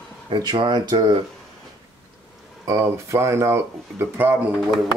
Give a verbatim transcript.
and trying to um, find out the problem or what it was.